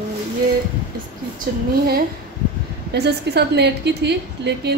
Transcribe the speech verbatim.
ये इसकी चुन्नी है, वैसे इसके साथ नेट की थी लेकिन